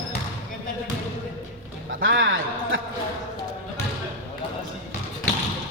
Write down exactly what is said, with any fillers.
Patay!